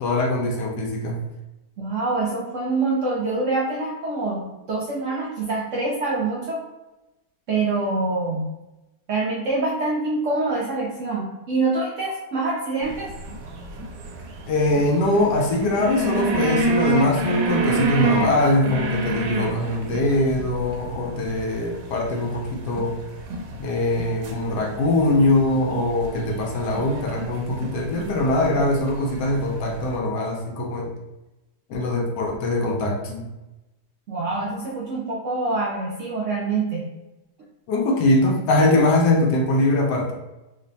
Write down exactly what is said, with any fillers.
toda la condición física. Wow, eso fue un montón. Yo duré apenas como dos semanas, quizás tres a lo mucho, pero realmente es bastante incómodo esa lección. ¿Y no tuviste más accidentes? Eh, no, así grave solo fue eso, lo demás son golpecitos normales, como que te deslocas un dedo o te parten un poquito eh, como un rasguño o que te pasan la uña, te arrancan un poquito de piel, pero nada grave, solo cositas de contacto normal, así como en, en los deportes de contacto. Wow, eso se escucha un poco agresivo realmente. Un poquito. Ay, ¿qué más haces en tu tiempo libre aparte?